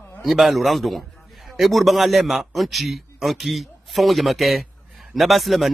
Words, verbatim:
ni ba Laurence Dongo e bur banga lema anchi anki fon yamake na baslema